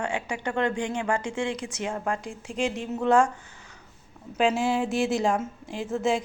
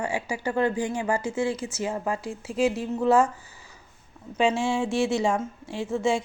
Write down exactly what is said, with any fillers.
একটা একটা করে ভেঙে বাটিতে রেখেছি আর বাটি থেকে ডিমগুলা প্যানে দিয়ে দিলাম। এই তো দেখ